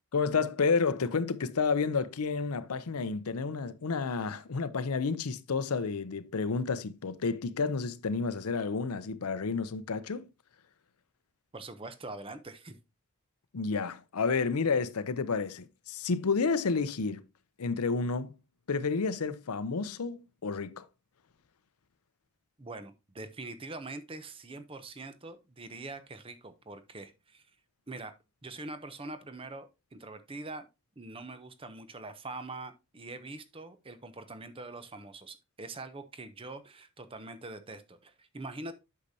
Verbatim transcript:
¿Cómo estás, Pedro? Te cuento que estaba viendo aquí en una página de internet, una, una, una página bien chistosa de, de preguntas hipotéticas. No sé si te animas a hacer alguna así para reírnos un cacho. Por supuesto, adelante. Ya, a ver, mira esta, ¿qué te parece? Si pudieras elegir entre uno, ¿preferirías ser famoso o rico? Bueno, definitivamente cien por ciento diría que rico, porque, mira, yo soy una persona primero introvertida, no me gusta mucho la fama y he visto el comportamiento de los famosos. Es algo que yo totalmente detesto. Imagina